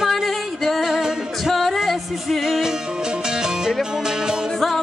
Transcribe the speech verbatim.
Neydim çaresizim. Telefon